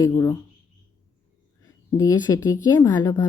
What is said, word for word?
গুঁড়ো দিয়ে সেটিকে ভালোভাবে